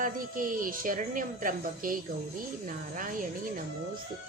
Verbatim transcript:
राधिके शरण्यं त्र्यंबके गौरी नारायणी नमोस्तुते।